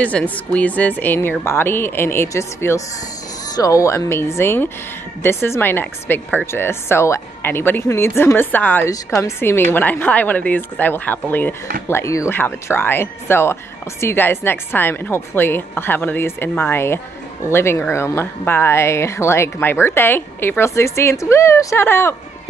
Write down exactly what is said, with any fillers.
and squeezes in your body, and it just feels so amazing. This is my next big purchase. So anybody who needs a massage, come see me when I buy one of these, because I will happily let you have a try. So I'll see you guys next time, and hopefully I'll have one of these in my living room by like my birthday, April sixteenth. Woo, shout out.